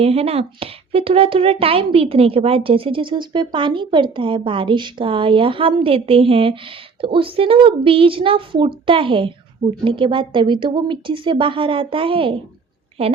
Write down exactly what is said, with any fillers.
है ना। फिर थोड़ा थोड़ा टाइम बीतने के बाद जैसे जैसे उस पर पानी पड़ता है बारिश का या हम देते हैं तो उससे ना वो बीज ना फूटता है। फूटने के बाद तभी तो वो मिट्टी से बाहर आता है।